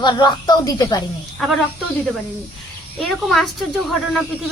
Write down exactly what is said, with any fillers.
আবার রক্তও দিতে পারিনি আবার রক্তও দিতে পারিনি এরকম আশ্চর্য ঘটনা পৃথিবী